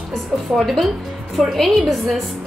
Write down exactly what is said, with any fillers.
is affordable for any business